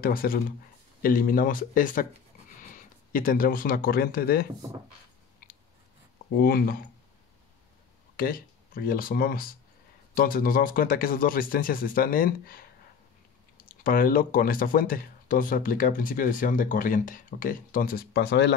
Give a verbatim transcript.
va a ser uno. Eliminamos esta y tendremos una corriente de uno. Ok, porque ya lo sumamos. Entonces nos damos cuenta que esas dos resistencias están en paralelo con esta fuente. Entonces aplicar el principio de división de corriente. Ok, entonces paso a ver la